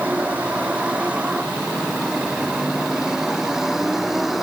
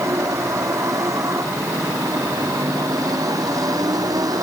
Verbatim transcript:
(no speech)